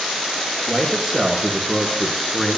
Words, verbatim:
Life itself is approached with strength